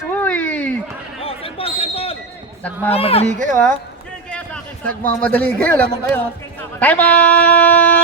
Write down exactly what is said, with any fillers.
Uy! Oh, sembol, sembol! Nagmamadali kayo ha? Nagmamadali kayo, lamang kayo. Time out!